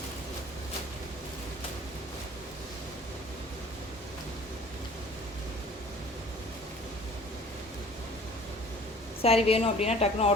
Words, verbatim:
sorry வேணும் அப்படின்னா டக்குனு